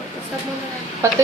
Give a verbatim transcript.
Stop mo na.